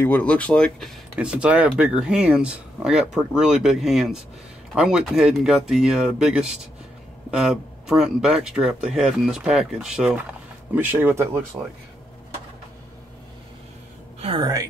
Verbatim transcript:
what it looks like. And since I have bigger hands, I got pretty, really big hands, I went ahead and got the uh, biggest uh, front and back strap they had in this package. So let me show you what that looks like. Alright,